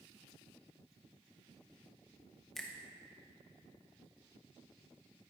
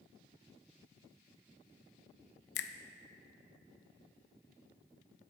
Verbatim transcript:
(no speech)